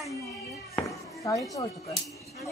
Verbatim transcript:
Gayet zor tutar.